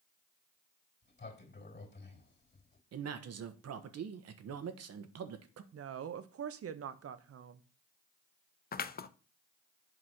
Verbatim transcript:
Pocket door opening. In matters of property, economics, and public... No, of course he had not got home.